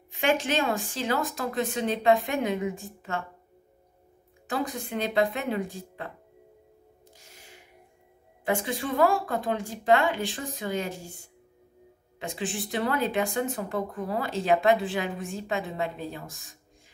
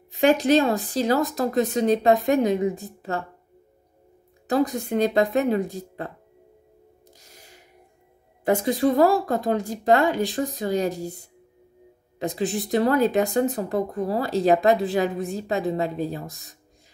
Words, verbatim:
Faites-les en silence, tant que ce n'est pas fait, ne le dites pas. Tant que ce n'est pas fait, ne le dites pas. Parce que souvent, quand on ne le dit pas, les choses se réalisent. Parce que justement, les personnes ne sont pas au courant et il n'y a pas de jalousie, pas de malveillance.